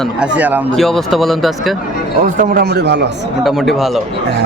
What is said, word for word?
আছি আলহামদুলিল্লাহ। কি অবস্থা বলেন তো আজকে? অবস্থা মোটামুটি ভালো আছে। মোটামুটি ভালো।